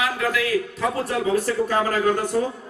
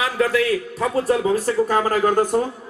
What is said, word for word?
गर्दै थप उज्जवल भविष्यको कामना गर्दछौं।